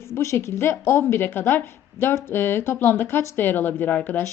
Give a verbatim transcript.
bu şekilde on bire kadar dört e, toplamda kaç değer alabilir arkadaşlar?